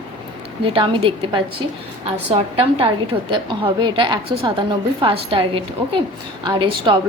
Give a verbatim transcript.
যেটা আমি দেখতে পাচ্ছি। আর শর্ট টার্ম টার্গেট হতে হবে এটা একশো সাতানব্বই ফার্স্ট টার্গেট। ওকে, আর এই স্টপ